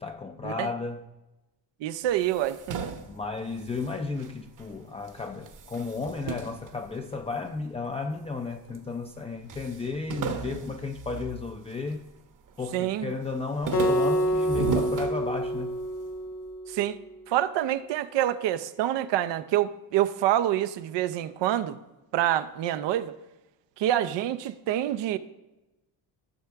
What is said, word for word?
tá comprada. Isso aí, uai. Mas eu imagino que, tipo, a cabe... como homem, né, a nossa cabeça vai a, mi... a milhão, né? Tentando entender e ver como é que a gente pode resolver. Porque, sim, querendo ou não, é um plano que vem por água abaixo, né? Sim. Fora também que tem aquela questão, né, Kainan, que eu, eu falo isso de vez em quando pra minha noiva, que a gente tende